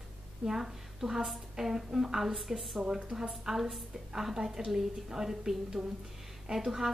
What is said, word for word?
Ja, du hast ähm, um alles gesorgt, du hast alles Arbeit erledigt in eurer Bindung. Äh, du hast